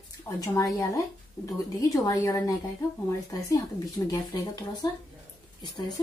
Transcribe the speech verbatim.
और जो हमारा ये वाला है, देखिए जो हमारा ये वाला नेक आएगा वो हमारा इस तरह से यहाँ पे बीच में गैप रहेगा थोड़ा सा, इस तरह से